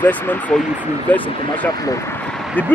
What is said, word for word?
investment for you if you invest in commercial plot.